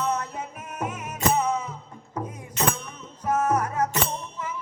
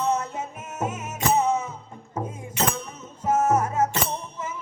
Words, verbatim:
ఆయనే